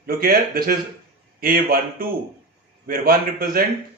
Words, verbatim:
Look here, this is A one two, where one represents